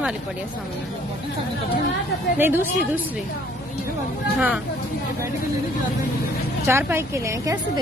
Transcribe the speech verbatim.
हमारी पड़ी है सामने। नहीं दूसरी दूसरी हाँ चार पाई के लिए कैसे